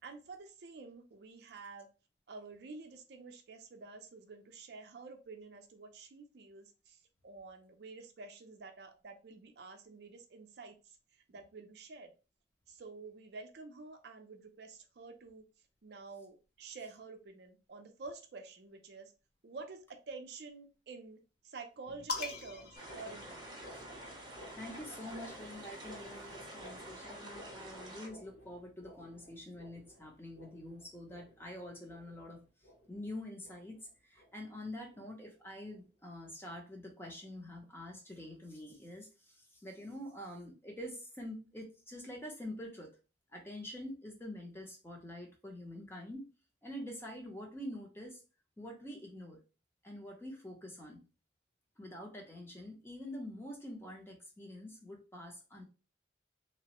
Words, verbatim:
And for the same, we have our really distinguished guest with us who's going to share her opinion as to what she feels on various questions that are that will be asked and various insights that will be shared. So we welcome her and would request her to now share her opinion on the first question, which is, what is attention in psychological terms? Thank you so much for inviting me on this conversation. I always look forward to the conversation when it's happening with you so that I also learn a lot of new insights. And on that note, if I uh, start with the question you have asked today to me is that, you know, um, it is sim- it's just like a simple truth. Attention is the mental spotlight for humankind, and it decides what we notice, what we ignore, and what we focus on. Without attention, even the most important experience would pass